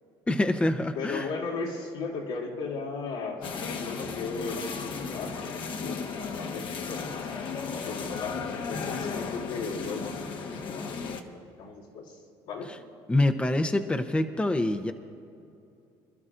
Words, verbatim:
Eso. Pero bueno, Luis, fíjate que ahorita ya me tengo que retirar. Este, me mandé aquí para descansar un restaurante. Entonces yo creo que podemos continuar la plática y platicamos después, ¿vale? Me parece perfecto y ya